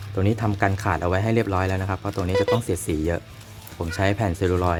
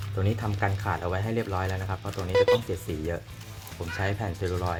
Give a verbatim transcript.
ตัวนี้ทำกันขาดเอาไว้ให้เรียบร้อยแล้วนะครับเพราะตัวนี้จะต้องเสียดสีเยอะผมใช้แผ่นเซลลูลอยด์